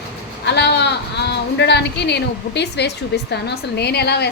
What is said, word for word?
అలా ఉండడానికి నేను బుటీస్ వేసి చూపిస్తాను. అసలు నేను ఎలా